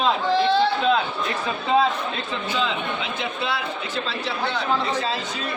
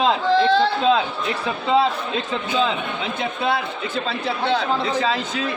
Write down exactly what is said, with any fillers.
एक सत्तर एक सत्तर एक सत्तर पंच्याहत्तर एकशे पंच्याहत्तर एकशे ऐंशी